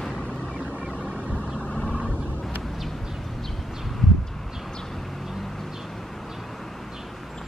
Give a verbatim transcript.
(no speech)